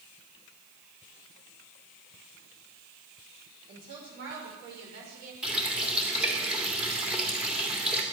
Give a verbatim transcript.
Until tomorrow, before you investigate.